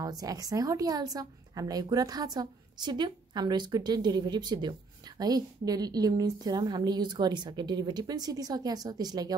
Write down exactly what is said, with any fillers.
चाहिँ x नै हटिहाल्छ हामीलाई यो कुरा थाहा छ सिध्यो हाम्रो यसको डेरिभेटिभ सिध्यो है लिब्निज थ्योरम हामीले युज गरिसके डेरिभेटिभ पनि सिधिसकेको छ त्यसलाई